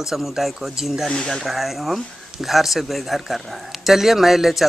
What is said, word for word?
समुदाय को जिंदा निगल रहा है एवं घर से बेघर कर रहा है। चलिए मैं ले चल